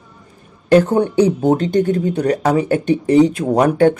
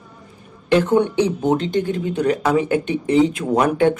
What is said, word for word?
এখন এই বডি ট্যাগের ভিতরে আমি একটি এইচ ওয়ান ট্যাগ